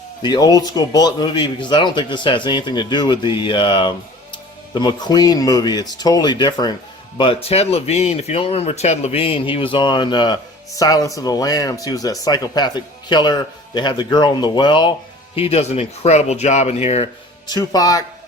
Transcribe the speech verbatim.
the old school Bullitt movie, because I don't think this has anything to do with the uh, the McQueen movie. It's totally different. But Ted Levine, if you don't remember Ted Levine, he was on uh, Silence of the Lambs. He was that psychopathic killer. They had the girl in the well. He does an incredible job in here. Tupac,